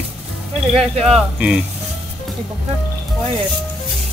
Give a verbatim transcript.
Pwede guys, oh. Hmm. Ito ka. Quiet.